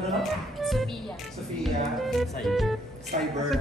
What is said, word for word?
Sophia. Sophia. Cyber. Cyber.